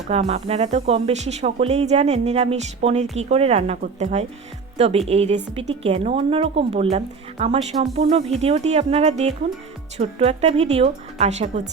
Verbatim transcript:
কাম আপনারা তো কম বেশি সকলেই জানেন নিরামিষ পনির কী করে রান্না করতে হয়। তবে এই রেসিপিটি কেন অন্যরকম বললাম, আমার সম্পূর্ণ ভিডিওটি আপনারা দেখুন। ছোট্ট একটা ভিডিও, আশা করছি